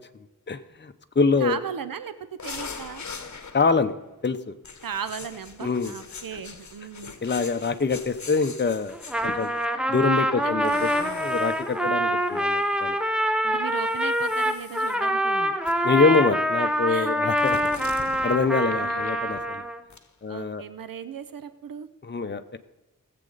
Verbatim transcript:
స్కూల్లో కావాలనా? లేపోతే తెలీకా? కావాలని తెలుసు. కావాలని అబ్బా! హ్మ్. ఓకే. హ్మ్. ఇలాగ రాఖీ కట్టేస్తే ఇంకా కొంచెం దూరం పెట్టొచ్చని జెప్పేసి రాఖీ కట్టడానికొచ్చిందన్నట్టు తను. అంటే మీరు ఓపెన్ అయిపోతారా లేదా చూడ్డానికేమో. ఏమో మరి నాకు అర్థం కాలేదు ఆ సంఘటన అసలు. ఆహ్, ఓకే. మరేం జేశారప్పుడు? హ్మ్. అదే.